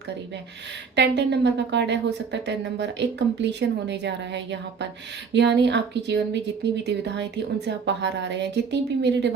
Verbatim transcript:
करीब है। Ten ten number का कार्ड है, हो सकता है टेन नंबर एक कंप्लीशन होने जा रहा है यहाँ पर, यानी आपके जीवन में जितनी भी दुविधाएं थी उनसे आप बाहर आ रहे हैं। जितनी भी मेरे